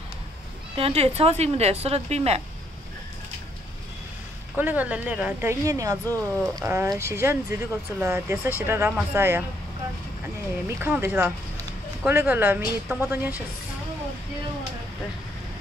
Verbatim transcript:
근데 처음인데 서로 비매 콜레가 랄레라 다이니 아주 아 시전 지리고 줄라 데서시라 라마사야 아니 미캉 되시라 콜레가 라미 토마토 녀셔